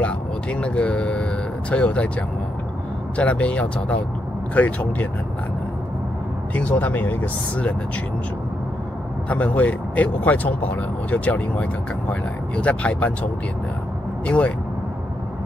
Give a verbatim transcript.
啦，我听那个车友在讲哦，在那边要找到可以充电很难的。听说他们有一个私人的群组，他们会哎，我快充饱了，我就叫另外一个赶快来，有在排班充电的，因为